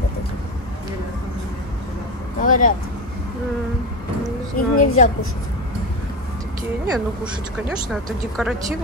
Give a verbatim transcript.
Говорят. Mm, Их нельзя кушать. Такие, не, ну кушать, конечно, это декоративно.